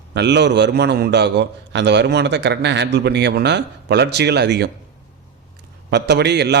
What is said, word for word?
நல்ல ஒரு வருமானம் உண்டாகும். அந்த வருமானத்தை கரெக்டாக ஹேண்டில் பண்ணிங்க அப்படின்னா வளர்ச்சிகள் அதிகம். மற்றபடி எல்லா